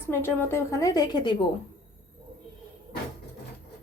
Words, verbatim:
মিনিটের মতো এখানে রেখে দিব।